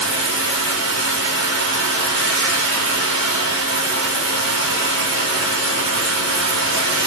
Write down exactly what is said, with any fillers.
(no speech)